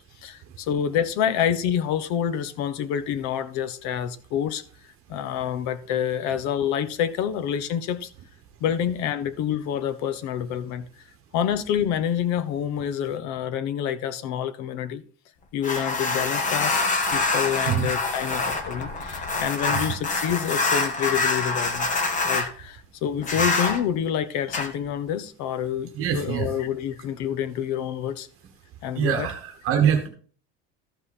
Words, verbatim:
So that's why I see household responsibility not just as chores, um, but uh, as a life cycle, relationships building, and a tool for the personal development. Honestly, managing a home is uh, running like a small community. You learn to balance tasks, people, and uh, time effectively. And when you succeed, it's incredibly rewarding, right? So before going, would you like add something on this, or uh, Yes, yes, or would you conclude into your own words and go ahead? yeah. I would like